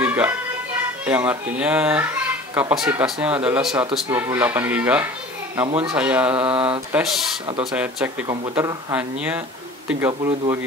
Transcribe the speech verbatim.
giga, yang artinya kapasitasnya adalah seratus dua puluh delapan giga. Namun saya tes atau saya cek di komputer hanya tiga puluh dua giga.